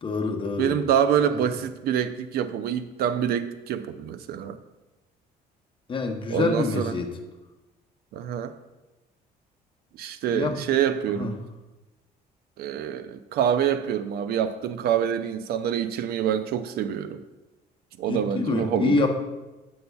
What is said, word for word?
Doğru doğru. Benim daha böyle basit bileklik yapımı, ipten bileklik yapımı mesela. Yani güzel Ondan bir sonra meziyet. aha, işte Yap. şey Hı. yapıyorum. Ee, kahve yapıyorum abi. Yaptığım kahveleri insanlara içirmeyi ben çok seviyorum. O da Ciddi bence bir mi? İyi hobi. yap.